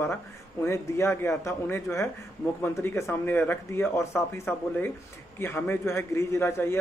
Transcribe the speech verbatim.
द्वारा उन्हें दिया गया था उन्हें जो है मुख्यमंत्री के सामने रख दिया और साफ ही साफ बोले कि हमें जो है गृह जिला चाहिए।